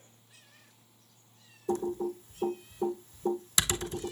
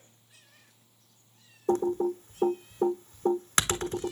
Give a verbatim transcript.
(no speech)